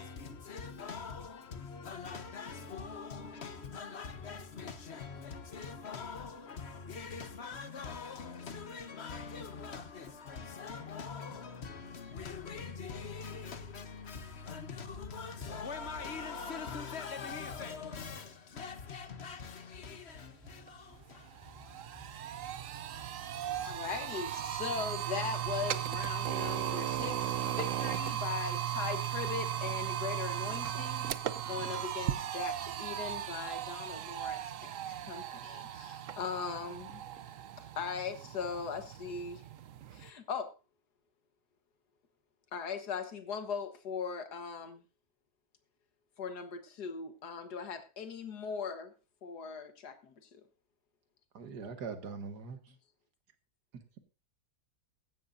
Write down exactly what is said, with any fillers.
Where my Eden citizens at? Let me hear you say. Let's get back to Eden. Alrighty, so that was round number six. Victory by Ty Tribbett and Greater Anointing going up against Back to Eden by Donna Lawrence Company. Um, alright, so I see. Oh. Alright, so I see one vote for um for number two. Um, do I have any more for track number two? Oh yeah, I got Donna Lawrence.